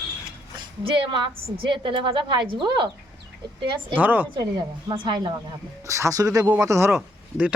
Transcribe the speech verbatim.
যে মাছ যে তেলে ভাজা ভাজবো ধরো মাছ খাইলাম আগে হাতে শাশুড়িতে বউ মাতে ধরো।